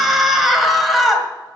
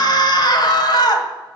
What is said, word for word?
(no speech)